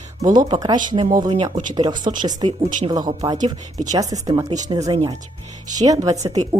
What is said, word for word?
Було покращене мовлення у чотирьохсот шести учнів-логопедів під час систематичних занять. Ще двадцяти учнів